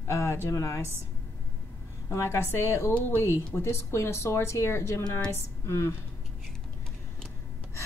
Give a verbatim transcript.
uh, Geminis. And like I said, ooh wee, with this Queen of Swords here, Geminis, mm,